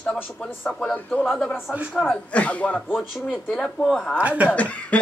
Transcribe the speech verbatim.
Tava chupando esse sacolé do teu lado, abraçado os caralho. Agora, vou te meter ele a porrada.